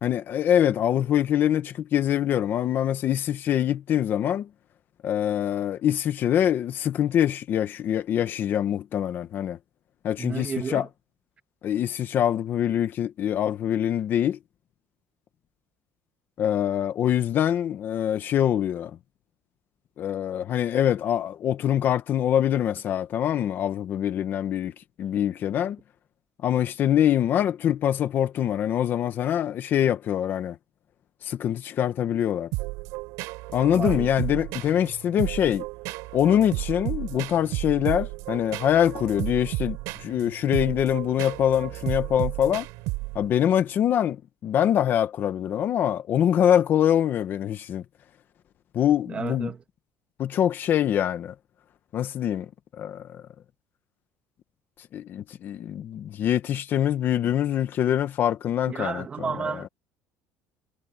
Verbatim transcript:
Hani e- evet, Avrupa ülkelerine çıkıp gezebiliyorum ama ben mesela İsviçre'ye gittiğim zaman e, İsviçre'de sıkıntı yaş- yaş- ya- yaşayacağım muhtemelen hani. Ya çünkü Ne İsviçre gibi? e, İsviçre Avrupa Birliği ülke e, Avrupa Birliği'nde değil. E, O yüzden e, şey oluyor. E, Hani evet, a- oturum kartın olabilir mesela, tamam mı? Avrupa Birliği'nden bir ülke, bir ülkeden. Ama işte neyim var? Türk pasaportum var. Hani o zaman sana şey yapıyorlar hani. Sıkıntı çıkartabiliyorlar. Anladın mı? Vay. Yani deme- demek istediğim şey, onun için bu tarz şeyler hani hayal kuruyor. Diyor işte "Şu- şuraya gidelim, bunu yapalım, şunu yapalım" falan. Ha, benim açımdan ben de hayal kurabilirim ama onun kadar kolay olmuyor benim için. Bu Evet, bu evet. bu çok şey yani. Nasıl diyeyim? Ee, yetiştiğimiz, büyüdüğümüz ülkelerin farkından Yani kaynaklanıyor tamamen yani.